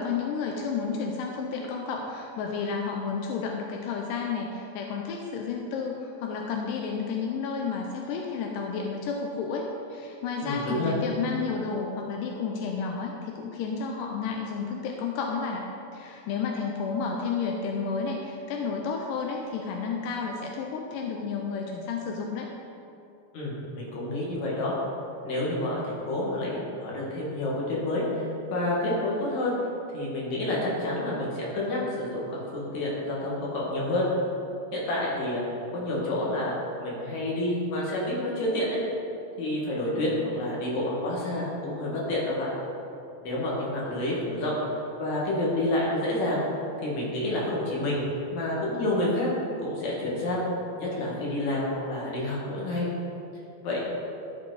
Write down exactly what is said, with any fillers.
có những người chưa muốn chuyển sang phương tiện công cộng bởi vì là họ muốn chủ động được cái thời gian này, lại còn thích sự riêng tư hoặc là cần đi đến cái những nơi mà xe buýt hay là tàu điện nó chưa phục vụ ấy. Ngoài ra Ừm, thì đúng cái rồi. việc mang nhiều đồ hoặc là đi cùng trẻ nhỏ ấy thì cũng khiến cho họ ngại dùng phương tiện công cộng ấy bạn ạ. Nếu mà thành phố mở thêm nhiều tuyến mới này, kết nối tốt hơn ấy thì khả năng cao là sẽ thu hút thêm được nhiều người chuyển sang sử dụng đấy. Ừm, mình cũng nghĩ như vậy đó. Nếu như mà ở thành phố mà lại mở được thêm nhiều cái tuyến mới và kết nối tốt hơn thì mình nghĩ là chắc chắn là mình sẽ cân nhắc sử dụng các phương tiện giao thông công cộng nhiều hơn. Hiện tại thì à, có nhiều chỗ là mình hay đi mà xe buýt nó chưa tiện ấy, thì phải đổi tuyến hoặc là đi bộ quá xa cũng hơi bất tiện đó bạn. Nếu mà cái mạng lưới phủ rộng và cái việc đi lại nó dễ dàng thì mình nghĩ là không chỉ mình mà cũng nhiều người khác cũng sẽ chuyển sang, nhất là khi đi làm hoặc là đi học mỗi ngày. Vậy